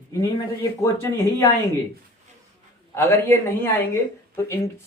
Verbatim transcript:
इन्हीं में से ये क्वेश्चन यही आएंगे। अगर ये नहीं आएंगे तो इन